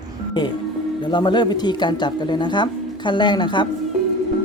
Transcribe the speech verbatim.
เดี๋ยวเรามาเริ่มวิธีการจับกันเลยนะครับขั้นแรกนะครับ